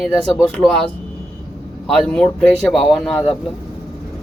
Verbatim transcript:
जसं बसलो आज आज मूड फ्रेश आहे भावांनो आज आपलं.